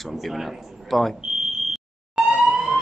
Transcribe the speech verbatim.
So I'm giving up. Bye.